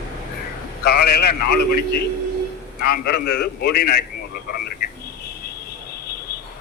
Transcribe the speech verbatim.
காலையில் நாலு மணிக்கு நான் பிறந்தது போடி நாயக்கனூரில் பிறந்திருக்கேன்.